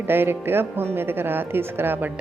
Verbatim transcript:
డైరెక్ట్గా భూమి మీదకి రా తీసుకురాబడ్డాయి.